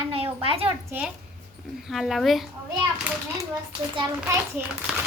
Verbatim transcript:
આનો એવો બાજોટ છે. હાલ હવે હવે આપણું મેન વસ્તુ ચાલુ થાય છે.